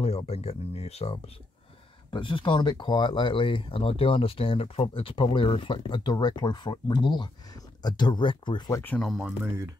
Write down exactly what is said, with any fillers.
I've been getting new subs, but it's just gone a bit quiet lately, and I do understand it. Pro it's probably a reflect a direct reflect a direct reflection on my mood.